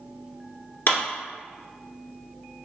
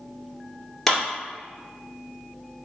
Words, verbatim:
(no speech)